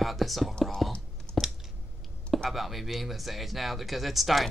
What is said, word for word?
about this overall, about me being this age now, because it's starting